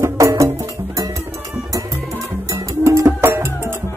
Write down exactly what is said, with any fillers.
(no speech)